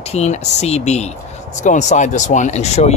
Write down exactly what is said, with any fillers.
C B. Let's go inside this one and show you